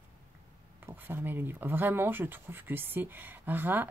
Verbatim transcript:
pour fermer le livre. Vraiment, je trouve que c'est